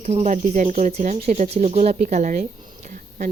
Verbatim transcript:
প্রথমবার ডিজাইন করেছিলাম সেটা ছিল গোলাপি কালারে।